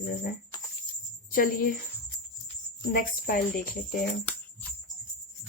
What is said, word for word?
है। चलिए next pile देख लेते हैं।